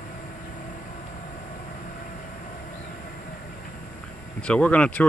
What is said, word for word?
And so we're going to tour